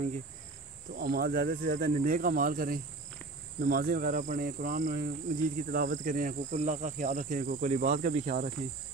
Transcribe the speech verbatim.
तो अमाल ज़्यादा से ज़्यादा नेक अमाल करें, नमाज़ें वगैरह पढ़ें, कुरान मजीद की तिलावत करें, हुकूकुल्लाह का ख्याल रखें, हुकूकुल इबाद का भी ख्याल रखें।